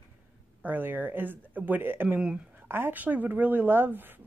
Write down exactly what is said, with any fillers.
earlier is, would, I mean, I actually would really love